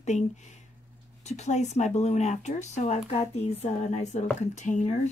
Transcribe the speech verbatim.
thing to place my balloon after. So I've got these uh, nice little containers.